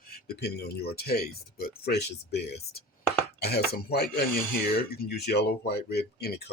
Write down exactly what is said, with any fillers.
depending on your taste, but fresh is best. I have some white onion here. You can use yellow, white, red, any color.